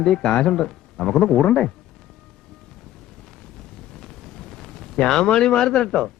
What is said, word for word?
കാശുണ്ട്, നമുക്കൊന്ന് കൂടണ്ടേ? ഞാൻ മണി മാറി തരട്ടോ.